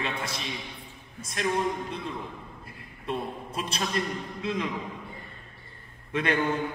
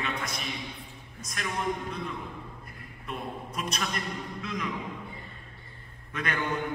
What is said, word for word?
우리가 다시 새로운 눈으로 또 고쳐진 눈으로 은혜로운